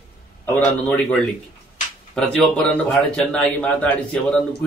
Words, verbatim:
ಅವರನ್ನು ನೋಡಿಕೊಳ್ಳಿಕ್ಕೆ, ಪ್ರತಿಯೊಬ್ಬರನ್ನು ಬಹಳ ಚೆನ್ನಾಗಿ ಮಾತಾಡಿಸಿ ಅವರನ್ನು